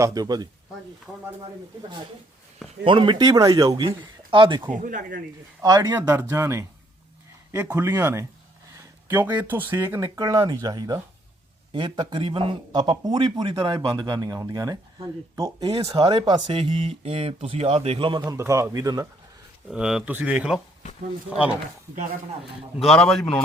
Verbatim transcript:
ਦੱਸ ਦਿਓ ਭਾਜੀ। ਹਾਂਜੀ ਹੁਣ ਮਾੜੀ ਮਾੜੀ ਮਿੱਟੀ ਬਣਾ ਕੇ ਹੁਣ ਮਿੱਟੀ ਬਣਾਈ ਜਾਊਗੀ। ਆਹ ਦੇਖੋ ਆ ਜਿਹੜੀਆਂ ਦਰਜਾਂ ਨੇ ਇਹ ਖੁੱਲੀਆਂ ਨੇ ਕਿਉਂਕਿ ਇੱਥੋਂ ਸੇਕ ਨਿਕਲਣਾ ਨਹੀਂ ਚਾਹੀਦਾ। ਇਹ ਤਕਰੀਬਨ ਆਪਾਂ ਪੂਰੀ ਪੂਰੀ ਤਰ੍ਹਾਂ ਇਹ ਬੰਦ ਕਰਨੀਆਂ ਹੁੰਦੀਆਂ ਨੇ। ਤੋ ਇਹ ਸਾਰੇ ਪਾਸੇ ਹੀ ਇਹ ਤੁਸੀਂ ਆਹ ਦੇਖ ਲਓ, ਮੈਂ ਤੁਹਾਨੂੰ ਦਿਖਾ ਵੀ ਦਿੰਦਾ, ਤੁਸੀਂ ਦੇਖ ਲਓ। ਆ ਲਓ ਗਾਰਾ ਬਾਜੀ ਬਣਾਉਣਾ